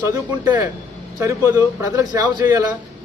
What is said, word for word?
చదువుకుంటే సరిపోదు, ప్రజలకు సేవ చేయాలా,